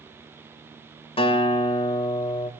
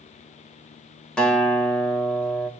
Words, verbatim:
(no speech)